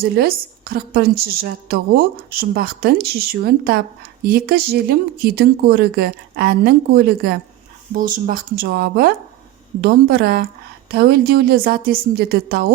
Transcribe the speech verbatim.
Үзіліс қырық бірінші жаттығу жұмбақтың шешуін тап. Екі желім күйдің көрігі, әннің көлігі. Бұл жұмбақтың жауабы домбыра. Тәуелдеулі зат есімдерді тауып